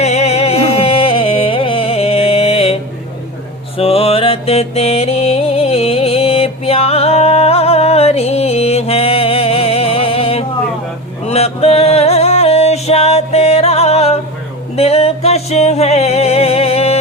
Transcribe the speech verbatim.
सूरत तेरी प्यारी है, नक्शा तेरा दिलकश है।